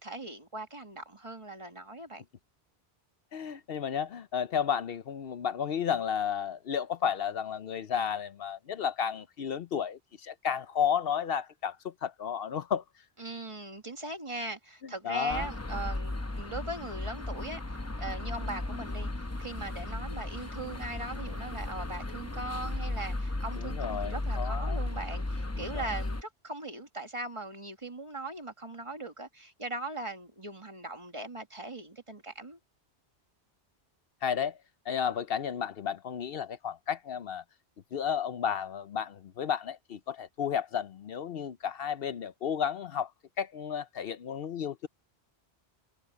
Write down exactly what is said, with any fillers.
thể hiện qua cái hành động hơn là lời nói á bạn. Nhưng mà nhá, ờ, theo bạn thì không bạn có nghĩ rằng là liệu có phải là rằng là người già này mà nhất là càng khi lớn tuổi ấy, thì sẽ càng khó nói ra cái cảm xúc thật của họ, đúng không? Ừm, chính xác nha. Thật ra Đó, á, ờ, đối với người lớn tuổi á, ờ, như ông bà của mình đi, khi mà để nói là yêu thương ai đó, ví dụ nói là "Ờ, bà thương con" hay là "Ông đúng thương con" thì rồi, rất là khó khó, luôn bạn. Kiểu chuẩn. là, rất không hiểu tại sao mà nhiều khi muốn nói nhưng mà không nói được á, do đó là dùng hành động để mà thể hiện cái tình cảm. Hay đấy. Thế, a, với cá nhân bạn thì bạn có nghĩ là cái khoảng cách, a, mà giữa ông bà và bạn với bạn ấy thì có thể thu hẹp dần nếu như cả hai bên đều cố gắng học cái cách, ơ, thể hiện ngôn ngữ yêu thương?